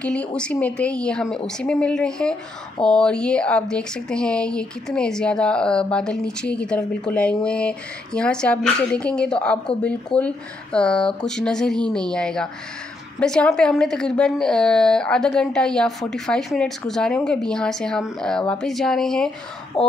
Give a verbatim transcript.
के लिए उसी में थे, ये हमें उसी में मिल रहे हैं। और ये आप देख सकते हैं ये कितने ज़्यादा बादल नीचे की तरफ बिल्कुल आए हुए हैं। यहाँ से आप नीचे देखेंगे तो आपको बिल्कुल कुछ नज़र ही नहीं आएगा। बस यहाँ पे हमने तकरीबन आधा घंटा या पैंतालीस मिनट्स गुजारे होंगे। अभी यहाँ से हम वापस जा रहे हैं और